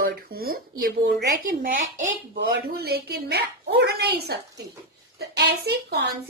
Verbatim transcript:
Bird हूँ, ये बोल रहा है कि मैं एक बर्ड हूँ लेकिन मैं उड़ नहीं सकती। तो ऐसी कौन